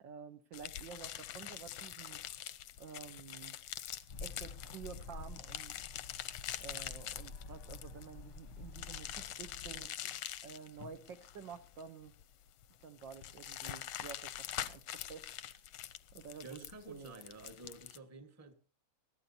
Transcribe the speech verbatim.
ähm, vielleicht eher aus der konservativen ähm, Ecke früher kam und, äh, und was, also wenn man in, diesen, in dieser Musikrichtung äh, neue Texte macht, dann, dann war das irgendwie ja, das ein Prozess. Oder ja, das kann gut sein, ja. Also das ist auf jeden Fall